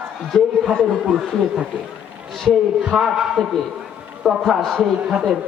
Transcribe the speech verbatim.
যেই খাটের উপর শুয়ে থাকে সেই খাট থেকে তথা সেই খাটের